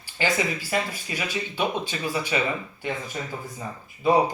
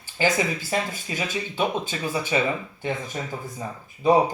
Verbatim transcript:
Ja sobie wypisałem te wszystkie rzeczy i to, od czego zacząłem, to ja zacząłem to wyznawać. Do